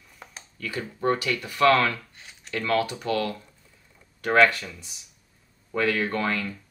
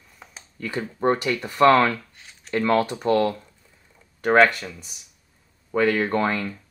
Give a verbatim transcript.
you could rotate the phone in multiple directions, whether you're going